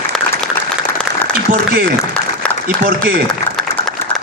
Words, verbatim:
¿Y por qué? ¿Y por qué?